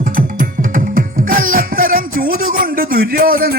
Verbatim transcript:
കള്ളത്തരം ചൂതുകൊണ്ട് ദുര്യോധന